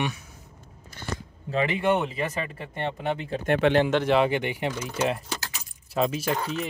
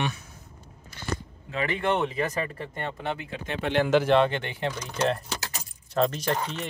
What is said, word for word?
गाड़ी का होलिया सेट करते हैं, अपना भी करते हैं। पहले अंदर जाके देखें भाई क्या है। चाबी चक्की है,